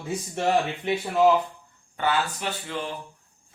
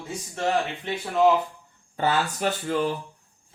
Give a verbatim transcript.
This is the reflection of transverse view